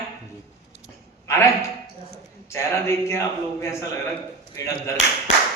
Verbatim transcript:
आ रहा है चेहरा देख के आप लोग को ऐसा लग रहा है पेड़ा दर्द